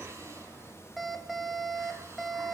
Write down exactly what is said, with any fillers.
(no speech)